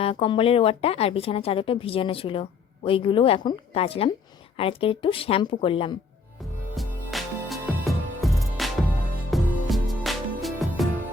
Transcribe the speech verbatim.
কম্বলের ওয়ারটা আর বিছানার চাদরটা ভিজানো ছিল, ওইগুলোও এখন কাচলাম। আর আজকে একটু শ্যাম্পু করলাম।